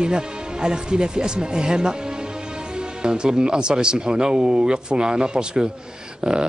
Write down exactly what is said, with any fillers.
على اختلاف أسماء هامة. نطلب من الأنصار يسمحونا ويوقفوا معنا باسكو